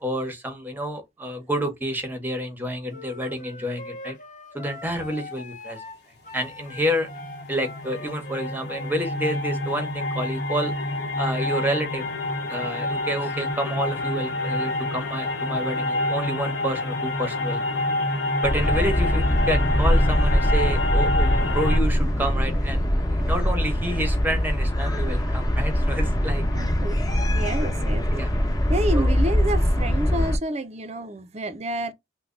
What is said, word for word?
or some you know uh, good occasion, or they are enjoying it, their wedding enjoying it, right? So the entire village will be present, right? And in here, like uh, even for example in village there's this one thing called, you call uh, your relative, uh, okay, okay, come, all of you will uh, to come my, to my wedding, and only one person or two person will come. But in the village, if you can call someone and say, oh, oh bro, you should come, right? And not only he, his friend and his family will come, right? So it's like, Yes, yes. yeah. Yeah, in village, the friends also, like, you know, where they are